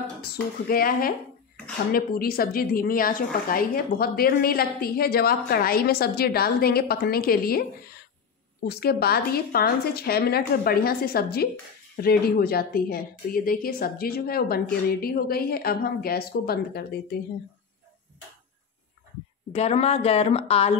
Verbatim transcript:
सूख गया है। हमने पूरी सब्जी धीमी आंच में पकाई है। बहुत देर नहीं लगती है। जब आप कढ़ाई में सब्जी डाल देंगे पकने के लिए, उसके बाद ये पाँच से छः मिनट में बढ़िया से सब्जी रेडी हो जाती है। तो ये देखिए सब्जी जो है वो बन के रेडी हो गई है। अब हम गैस को बंद कर देते हैं। गर्मा गर्म आलू